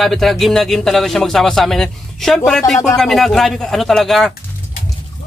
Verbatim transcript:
Sabi talaga, game na game talaga siya magsama sa amin. Siyempre, thankful kami na grabe, ano talaga,